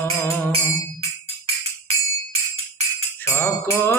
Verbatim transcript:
সকল